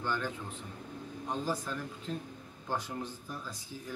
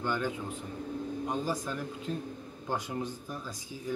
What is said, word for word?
mübarək olsun. Allah sənin bütün başımızdan əski